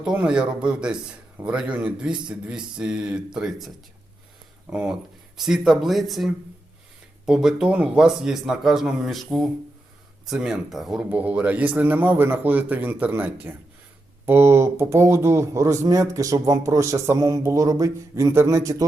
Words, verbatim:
Тонна я робив десь в районі двісті - двісті тридцять. От. Всі таблиці по бетону у вас є на кожному мішку цемента, грубо говоря. Якщо нема, ви знаходите в інтернеті. По, по поводу розмітки, щоб вам проще самому було робити, в інтернеті